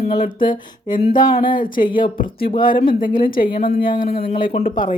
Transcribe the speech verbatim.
നിങ്ങളടുത്ത് എന്താണ് ചെയ്യുക, പ്രത്യുപകാരം എന്തെങ്കിലും ചെയ്യണമെന്ന് ഞാൻ നിങ്ങളെ കൊണ്ട് പറയും.